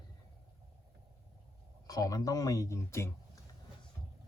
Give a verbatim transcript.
ของมันต้องมีจริง